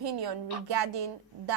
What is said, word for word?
opinion regarding that.